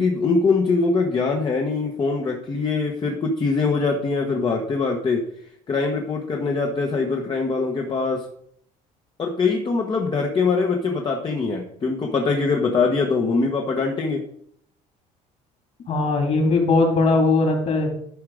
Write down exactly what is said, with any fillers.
कि उनको उन चीज़ों का ज्ञान है नहीं, फ़ोन रख लिए, फिर कुछ चीज़ें हो जाती हैं, फिर भागते-भागते क्राइम रिपोर्ट करने जाते हैं साइबर क्राइम वालों के पास। और कई तो मतलब डर के मारे बच्चे बताते ही नहीं है, कि उनको पता है कि अगर बता दिया तो मम्मी-पापा डाँटेंगे। हाँ, ये भी बहुत बड़ा वो रहता है।